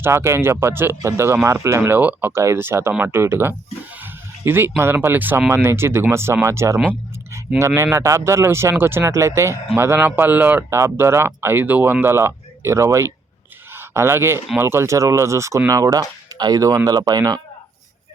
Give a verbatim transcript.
Stock ఏం చెప్పచ్చు, పెద్దగా మార్పులు ఏం లేవు, ఒక ఐదు శాతం అటు ఇటుగా. ఇది మదనపల్లికి సంబంధించి దిగుమతి సమాచారము. ఇంకా నిన్న టాప్ ధరల విషయానికి వచ్చినట్లయితే మదనపల్లిలో టాప్ ధర ఐదు వందల ఇరవై, అలాగే మొలకల చెరువులో చూసుకున్నా కూడా ఐదు వందల పైన